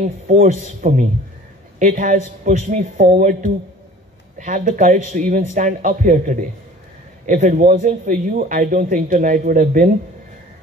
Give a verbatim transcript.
force for me. It has pushed me forward to have the courage to even stand up here today. If it wasn't for you, I don't think tonight would have been